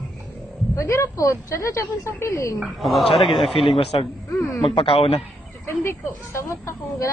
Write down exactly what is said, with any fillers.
Pwede ra po. Sada dyan sa feeling. Sada dyan feeling basta magpakaon na. Depende ko. Samot ako.